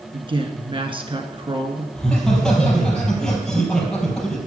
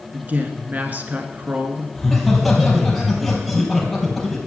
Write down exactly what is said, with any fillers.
Again, mascot chrome.